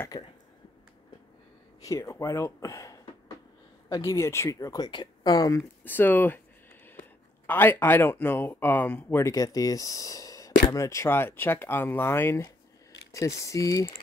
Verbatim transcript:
Here, why don't I'll give you a treat real quick. Um, so I I don't know um where to get these. I'm gonna try check online to see